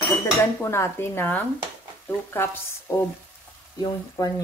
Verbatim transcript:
dagdagan po natin ng two cups of yung